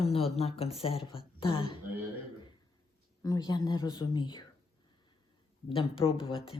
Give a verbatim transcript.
Не одна консерва. Так. Ну, я не розумію. Будемо пробувати.